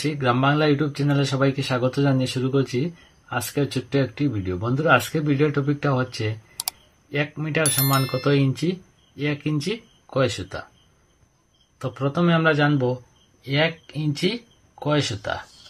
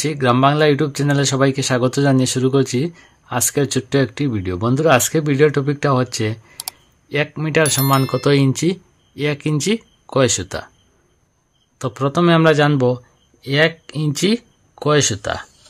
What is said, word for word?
গ্রাম Bangla YouTube চ্যানেলে সবাইকে স্বাগত জানিয়ে শুরু করছি আজকের ছোট্ট একটি ভিডিও। বন্ধুরা, আজকের ভিডিও টপিকটা হচ্ছে এক মিটার সমান কত ইঞ্চি, এক ইঞ্চি কয় সুতা। তো প্রথমে আমরা জানবো এক ইঞ্চি কয় সুতা।